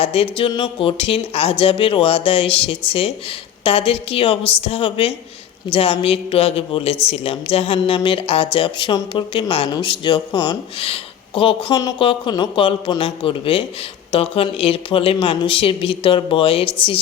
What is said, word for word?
তাদের জন্য কঠিন আযাবের ওয়াদা এসেছে, তাদের কি অবস্থা হবে? যা আমি একটু আগে বলেছিলাম, জাহান্নামের আযাব সম্পর্কে মানুষ যখন কখনো কখনো কল্পনা করবে, তখন এর ফলে মানুষের ভিতর ভয়ের সৃষ্টি